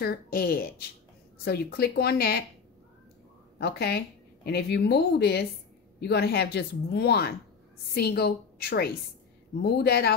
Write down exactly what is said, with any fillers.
center edge. So you click on that, okay? And if you move this, you're going to have just one single trace. Move that out